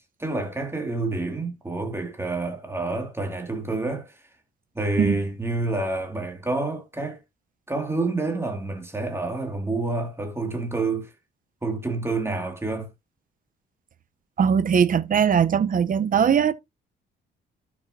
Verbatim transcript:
Tức là các cái ưu điểm của việc, ờ, ở tòa nhà chung cư á, thì Ừm. như là bạn có các có hướng đến là mình sẽ ở và mua ở khu chung cư khu chung cư nào chưa? Ừ, thì thật ra là trong thời gian tới á